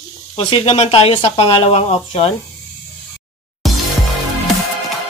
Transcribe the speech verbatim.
Proceed naman tayo sa pangalawang option.